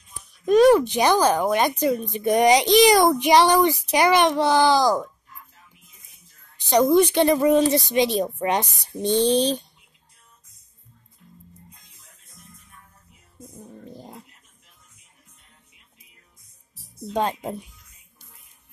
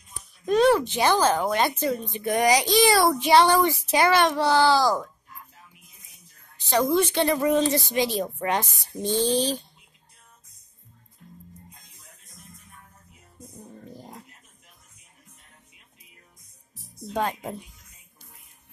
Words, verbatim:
Ooh, Jello. That sounds good. Ew, Jello is terrible. So who's gonna ruin this video for us? Me? Yeah. But, but